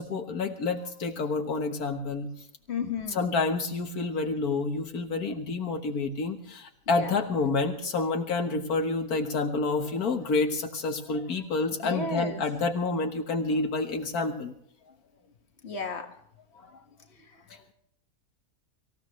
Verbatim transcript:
suppose, like, let's take our own example. Mm-hmm. Sometimes you feel very low, you feel very demotivating. At Yeah. that moment, someone can refer you the example of, you know, great successful peoples, and then Yes. at that moment you can lead by example. Yeah.